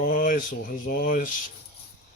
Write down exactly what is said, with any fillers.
Nice, nice.